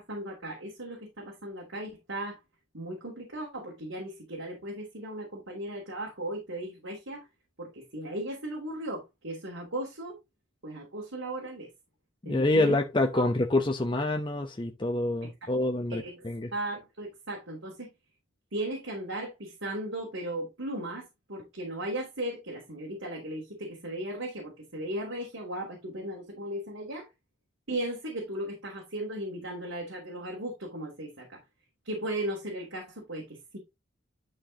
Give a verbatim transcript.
pasando acá, eso es lo que está pasando acá y está muy complicado porque ya ni siquiera le puedes decir a una compañera de trabajo, hoy te veis regia, porque si a ella se le ocurrió que eso es acoso, pues acoso laboral es. Y ahí el acta con recursos humanos y todo, exacto, todo en el Exacto, exacto. Entonces tienes que andar pisando pero plumas, porque no vaya a ser que la señorita a la que le dijiste que se veía regia, porque se veía regia, guapa, estupenda, no sé cómo le dicen allá, piense que tú lo que estás haciendo es invitándola detrás de los arbustos, como se dice acá. Que puede no ser el caso, puede que sí.